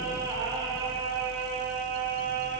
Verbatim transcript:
(no speech)